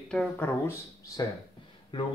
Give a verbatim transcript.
groß sein.